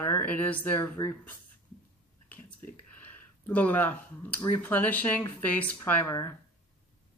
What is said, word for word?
It is their re I can't speak. Blah, blah, blah. replenishing face primer.